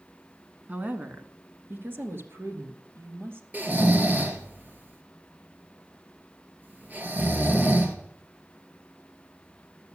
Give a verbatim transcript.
However, because I was prudent, I must...